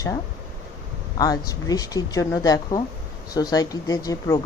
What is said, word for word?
আজ বৃষ্টির জন্য দেখো সোসাইটিতে যে প্রোগ্রাম